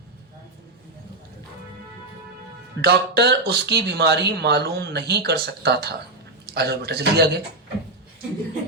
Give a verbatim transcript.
Doctor उसकी बीमारी मालूम नहीं कर सकता था। आ जाओ बेटा, जल्दी आगे।